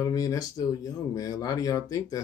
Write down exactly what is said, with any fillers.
I mean, that's still young, man. A lot of y'all think that's